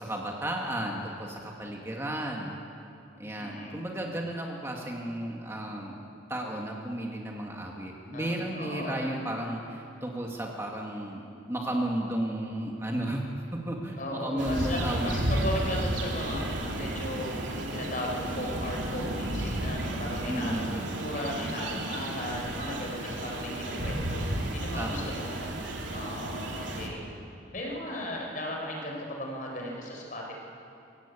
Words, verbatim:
sa kabataan, tungkol sa kapaligiran, ayan. Kumbaga gano'n akong klaseng, um, tao na pumili ng mga awit. Ah, Bihirang-bihira oo. yung parang tungkol sa parang makamundong ano, Oo, makamundong kasi awit. um, paggawa ka dun sa mga medyo tinatawag folk or folk music na parang may na Mm, walang ina ah, nakakagawa ka sa mainstream. Hindi naman gusto tama. ko. Oo, kasi may mga napapakinggan ka pa bang mga ganito sa Spotify?